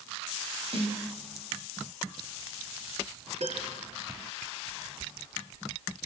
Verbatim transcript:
(no speech)